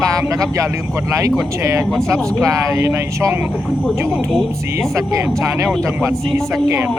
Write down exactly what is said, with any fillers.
ตามนะครับอย่าลืมกดไลค์กดแชร์กด ซับสไครบ์ ในช่อง ยูทูบ ศรีสะเกษ ชาแนล จังหวัดศรีสะเกษ